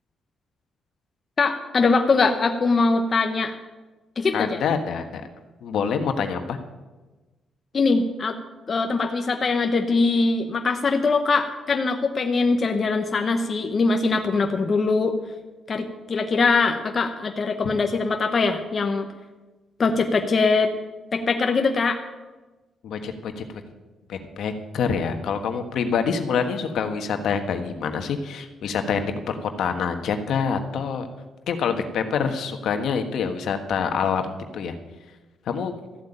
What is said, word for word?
Kak, ada waktu gak? Aku mau tanya dikit aja. Ada, ada, ada. Boleh mau tanya apa? Ini ak- eh, tempat wisata yang ada di Makassar itu loh Kak. Kan aku pengen jalan-jalan sana sih. Ini masih nabung-nabung dulu. Kari- Kira-kira Kakak ada rekomendasi tempat apa ya? Yang budget-budget backpacker gitu Kak. Budget-budget back- backpacker ya. Kalau kamu pribadi sebenarnya suka wisata yang kayak gimana sih? Wisata yang di perkotaan aja kah? Atau mungkin kalau backpacker sukanya itu ya wisata alam gitu ya. Kamu